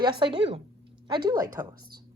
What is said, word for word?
Yes, I do. I do like toast.